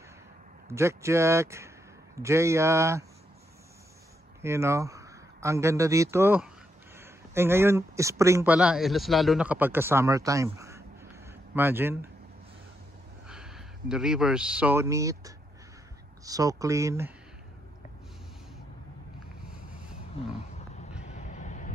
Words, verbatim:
Jack Jack, Jaya, you know, ang ganda dito. Eh ngayon spring pala, eh, lalo na kapag ka summertime. Imagine, the river is so neat, so clean. Hmm.